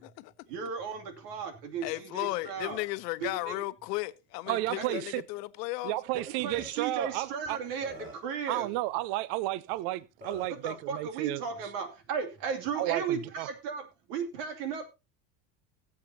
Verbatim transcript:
You're on the clock against Hey, Floyd, them niggas forgot they, real quick. I mean, oh, y'all play C- through the playoffs. Y'all play C J Stroud. C J Stroud I, I, and they at the crib. I don't know. I like, I like, I like, I like what Baker Mayfield. What the fuck are we talking about? Hey, hey, Drew, like and we him. packed up. We packing up.